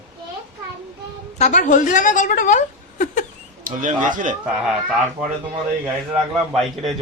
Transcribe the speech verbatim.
তারপর হলদিরামের গল্পটা বল। হলদিরাম গেছিলে? তারপরে তোমার এই গাড়িটা রাখলাম বাইকের